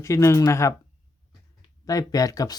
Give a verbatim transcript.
ที่หนึ่งนะครับได้แปดกับ